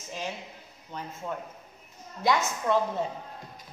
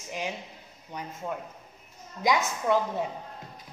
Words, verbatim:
and one fourth. Last problem.